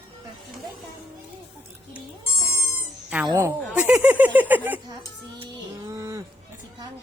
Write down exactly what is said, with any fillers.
กินด้วยกันกินด้วยกันเอาทับสิสิข้าง